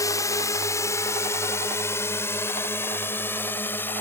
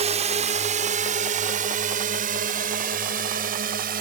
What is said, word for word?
(no speech)